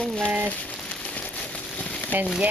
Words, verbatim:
Mas. And yeah.